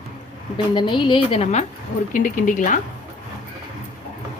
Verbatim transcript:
இப்போ இந்த நெய்யிலே இதை நம்ம ஒரு கிண்டு கிண்டிக்கலாம்.